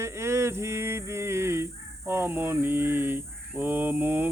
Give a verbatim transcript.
এধিলি অমনি ও